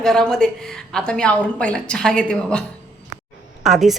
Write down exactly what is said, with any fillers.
घरामध्ये. आता मी आवरून पहिला चहा घेते बाबा. आधी